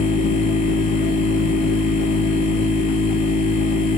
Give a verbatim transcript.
(no speech)